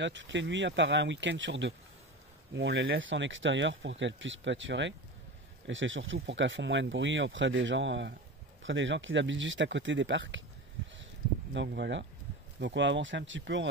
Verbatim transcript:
Là, toutes les nuits, à part un week-end sur deux, où on les laisse en extérieur pour qu'elles puissent pâturer. Et c'est surtout pour qu'elles font moins de bruit auprès des gens, euh, auprès des gens qui habitent juste à côté des parcs. Donc voilà. Donc on va avancer un petit peu. On va